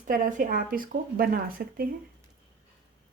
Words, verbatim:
इस तरह से आप इसको बना सकते हैं।